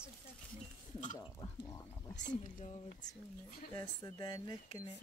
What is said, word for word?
بسم الله الرحمن الرحیم. بسم الله و تونه دست در نکنه.